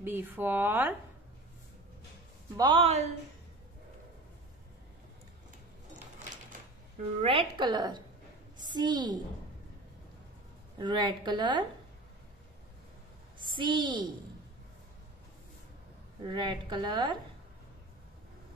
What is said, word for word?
B for ball. Red color. C. Red color. C. Red color.